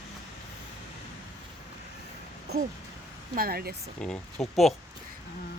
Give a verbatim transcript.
곡만 알겠어. 응, 족보. 아.